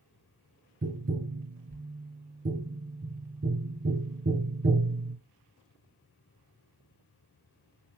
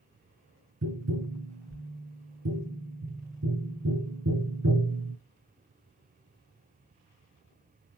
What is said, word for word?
(no speech)